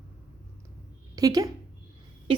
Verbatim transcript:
ठीक है।